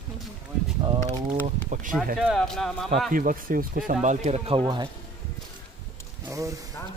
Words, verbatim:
वो पक्षी है, काफ़ी वक्त से उसको संभाल के रखा हुआ है। और